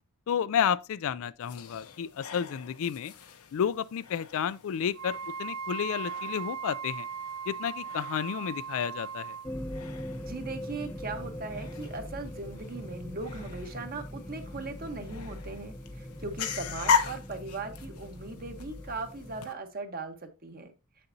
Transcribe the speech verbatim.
तो मैं आपसे जानना चाहूँगा कि असल ज़िंदगी में लोग अपनी पहचान को लेकर उतने खुले या लचीले हो पाते हैं, जितना कि कहानियों में दिखाया जाता है? जी देखिए, क्या होता है कि असल ज़िंदगी में लोग हमेशा ना उतने खुले तो नहीं होते हैं, क्योंकि समाज और परिवार की उम्मीदें भी काफ़ी ज़्यादा असर डाल सकती हैं।